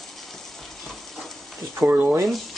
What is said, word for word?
Just pour it all in.